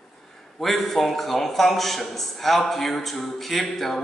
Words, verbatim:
Waveform clone functions help you to keep the